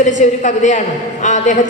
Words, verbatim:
ഒരു കവിതയാണ് അദ്ദേഹത്തിന്